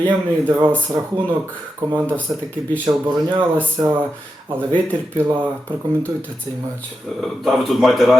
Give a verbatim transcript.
Приємний для вас рахунок, команда все-таки більше оборонялася, але витерпіла. Прокоментуйте цей матч. Так, ви тут маєте